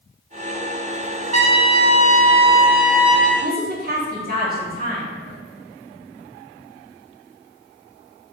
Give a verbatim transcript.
Missus McCaskey dodged in time.